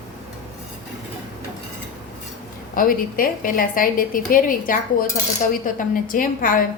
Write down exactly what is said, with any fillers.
આવી રીતે પહેલાં સાઈડેથી ફેરવી ચાકુ અથવા તો તવી તો તમને જેમ ફાવે